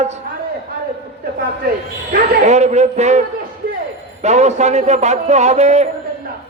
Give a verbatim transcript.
এর বিরুদ্ধে ব্যবস্থা নিতে বাধ্য হবে।